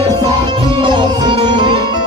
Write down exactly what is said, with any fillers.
(no speech)